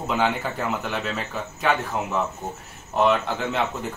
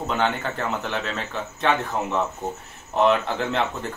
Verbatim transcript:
बनाने का क्या मतलब है, मैं क्या दिखाऊंगा आपको। और अगर मैं आपको दिखा